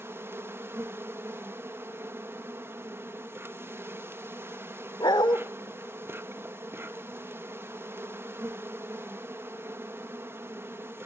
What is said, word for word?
(no speech)